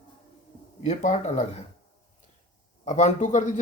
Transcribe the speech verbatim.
ये पार्ट अलग है। अब अनटू कर दीजिए।